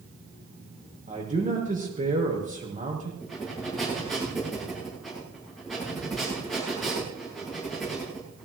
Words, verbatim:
I do not despair of surmounting.